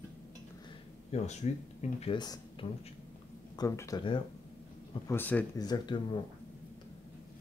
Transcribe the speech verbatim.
Et ensuite, une pièce, donc comme tout à l'heure, on possède exactement